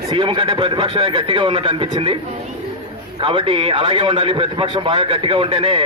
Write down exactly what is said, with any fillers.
CM కంటే ప్రతిపక్షమే గట్టిగా ఉన్నట్టు అనిపించింది. కాబట్టి అలాగే ఉండాలి. ప్రతిపక్షం బాగా గట్టిగా ఉంటేనే